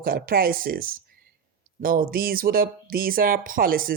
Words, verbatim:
prices. Now, these would have, these are policies